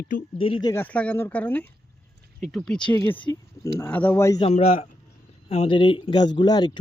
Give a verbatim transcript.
একটু দেরিতে গাছ লাগানোর কারণে একটু পিছিয়ে গেছি, আদারওয়াইজ আমরা আমাদের এই গাছগুলো আর একটু